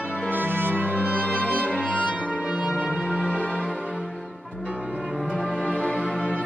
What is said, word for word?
(no speech)